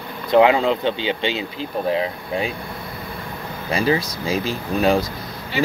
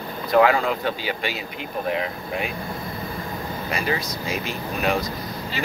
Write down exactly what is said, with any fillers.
So I don't know if there'll be a billion people there, right? Vendors, maybe, who knows?